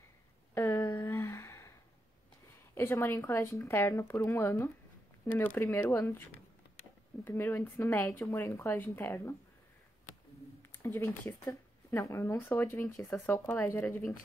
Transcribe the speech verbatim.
Uh, eu já morei em colégio interno por um ano. No meu primeiro ano de, no primeiro ano de ensino médio, eu morei no colégio interno. Adventista. Não, eu não sou adventista, só o colégio era adventista.